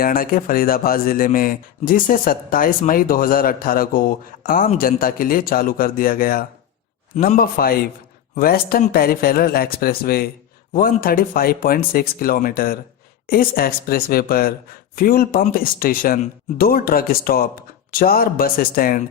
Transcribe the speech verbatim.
हरियाणा के फरीदाबाद ज़िले में, जिसे सत्ताईस मई दो हज़ार अठारह को आम जनता के लिए चालू कर दिया गया। Number five, western peripheral expressway एक सौ पैंतीस पॉइंट छह किलोमीटर। इस एक्सप्रेसवे पर फ्यूल पंप स्टेशन, दो ट्रक स्टॉप, चार बस स्टैंड,